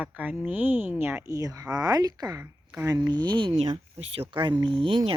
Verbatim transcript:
Каміння і Галька. Каміння. Ось каміння.